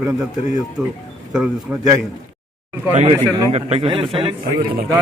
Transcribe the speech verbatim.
అభినందన తెలియజేస్తూ సెలవు తీసుకున్నాం. జై హింద్.